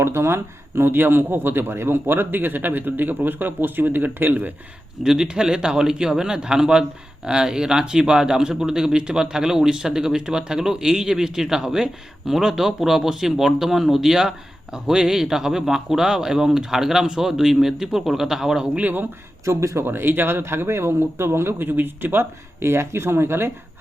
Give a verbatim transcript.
বর্ধমান নদিয়ামুখও হতে পারে এবং পরের দিকে সেটা ভেতর দিকে প্রবেশ করে পশ্চিমের দিকে ঠেলবে। যদি ঠেলে তাহলে কি হবে না, ধানবাদ রাঁচি বা জামশেদপুরের দিকে বৃষ্টিপাত থাকলেও, উড়িষ্যার দিকে বৃষ্টিপাত থাকলেও এই যে বৃষ্টিটা হবে মূলত পূর্ব পশ্চিম বর্ধমান নদিয়া হয়ে এটা হবে বাঁকুড়া এবং ঝাড়গ্রাম সহ দুই মেদিনীপুর, কলকাতা, হাওড়া, হুগলি এবং চব্বিশ পরগনা এই জায়গাতে থাকবে এবং উত্তরবঙ্গেও কিছু বৃষ্টিপাত এই একই সময়কালে